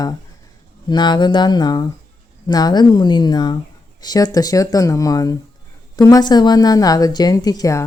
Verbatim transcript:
नारदांना, नारद मुनींना शत शत नमन. तुम्हा सर्वांना नारद जयंतीच्या